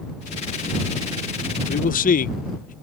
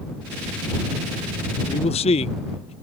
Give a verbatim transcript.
We will see.